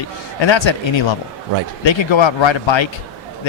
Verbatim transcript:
And that's at any level. Right. They can go out and ride a bike.